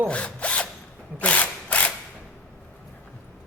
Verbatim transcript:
Okay.